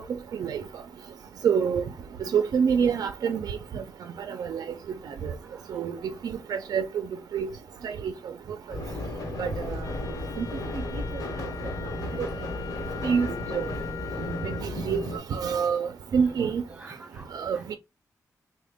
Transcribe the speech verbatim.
hosting life. So the social media often makes us compare our lives with others. So we feel pressure to look rich, stylish, or perfect. But uh, simplicity teaches us that comparison steals joy. When we live uh, simply, uh, we